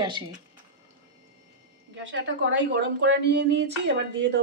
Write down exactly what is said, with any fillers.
গ্যাসে গ্যাসে একটা কড়াই গরম করে নিয়ে নিয়েছি, এবার দিয়ে দেবো